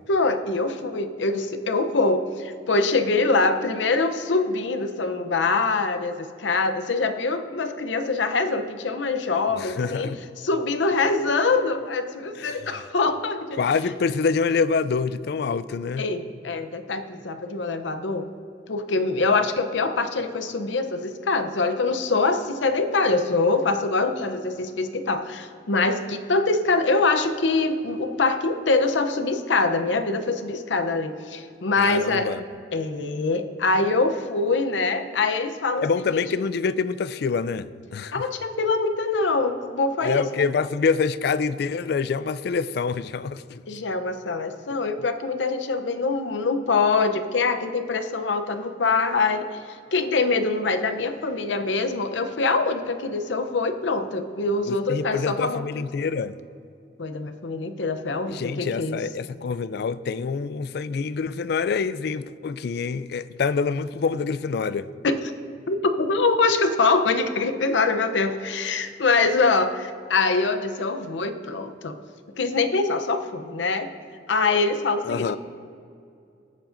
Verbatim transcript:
Pô, e eu fui, eu disse, eu vou. Pois cheguei lá, primeiro eu subindo, são várias escadas. Você já viu umas crianças já rezando, que tinha uma jovem assim, subindo, rezando. Eu disse, misericórdia. Quase precisa de um elevador de tão alto, né? É, é, detalhe, precisava de um elevador. Porque eu acho que a pior parte ali foi subir essas escadas. Olha que eu não sou assim sedentária, eu sou, faço agora, faço exercício físico e tal. Mas que tanta escada. Eu acho que o parque inteiro eu só subi escada. Minha vida foi subir escada ali. Mas a, é, aí eu fui, né? Aí eles falam. É bom também que não devia ter muita fila, né? Ah, não tinha fila muita, não. Bom, foi é, isso. Porque para subir essa escada inteira já é uma seleção. Já, já é uma seleção. E pior que muita gente também não, não pode, porque ah, quem tem pressão alta não vai, quem tem medo não vai. Da minha família mesmo, eu fui a única que disse, eu vou e pronto. E os Você outros representou a família inteira? Foi da minha família inteira, foi a única. Gente, que essa, essa Corvinal tem um, um sanguinho Grifinória aí, sim, um pouquinho, hein? Tá andando muito com o povo da Grifinória. Eu acho que eu sou a única Grifinória, meu Deus. Mas, ó, aí eu disse, eu vou e pronto. Não quis nem pensar, só fui, né? Aí eles falam o seguinte, uhum.